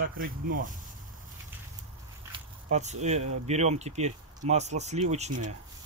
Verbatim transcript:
Закрыть дно. Под, э, берем теперь масло сливочное.